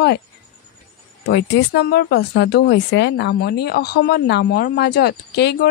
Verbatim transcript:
হয়। পঁয়ত্ৰিছ নম্বৰ প্ৰশ্নটো হৈছে নামনি অসমত নামৰ মাজত কেইগৰাকী